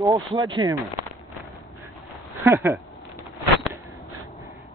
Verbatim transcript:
Old sledgehammer.